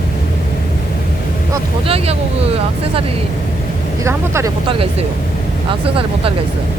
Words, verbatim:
도자기하고 그 액세서리 이거 한 보따리에 보따리가 있어요. 액세서리 보따리가 있어요.